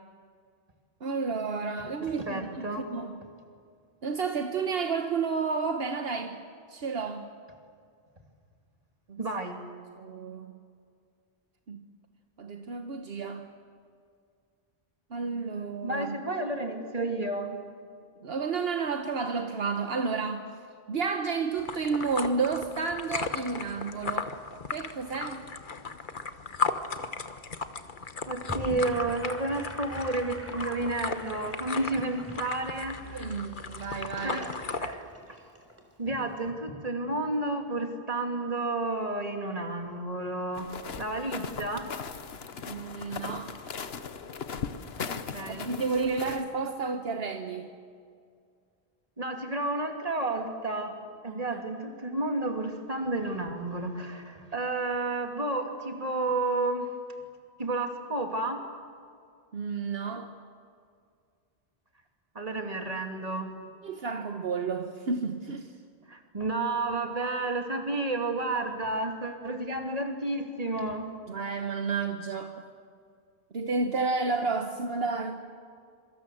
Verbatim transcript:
Allora, dammi un Perfetto. attimo. Non so se tu ne hai qualcuno. Vabbè, no, dai, ce l'ho. Non sei Vai. sicuro. Ho detto una bugia. Allora. Vai, se vuoi allora inizio io. No, no, no, l'ho trovato, l'ho trovato. Allora, viaggia in tutto il mondo stando in un angolo. Che cos'è? Oddio, lo conosco pure questo indovinello. Fammici pensare. Mm, vai, vai. Viaggio in tutto il mondo pur stando in un angolo. La valigia? Mm, no. Ok. Ti devo dire la risposta o ti arrendi? No, ci provo un'altra volta. Viaggio in tutto il mondo pur stando in un angolo. Eh, boh, tipo... tipo la scopa? Mm, no. Allora mi arrendo. Il francobollo. No, vabbè, lo sapevo, guarda, sto rosicando tantissimo. Eh, mannaggia. Ritenterei la prossima, dai.